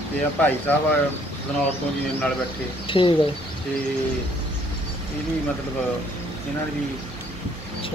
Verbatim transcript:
ਤੇ ਆ ਭਾਈ ਸਾਹਿਬ ਜਨੌਰ ਤੋਂ ਜੀ ਨਾਲ ਬੈਠੇ। ਠੀਕ ਹੈ। ਤੇ ਇਹ ਵੀ ਮਤਲਬ ਇਹਨਾਂ ਦੀ ਵੀ